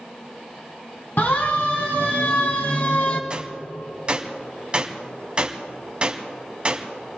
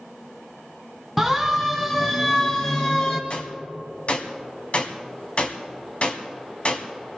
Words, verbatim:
(no speech)